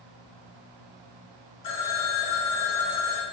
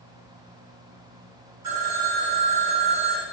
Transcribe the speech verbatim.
(no speech)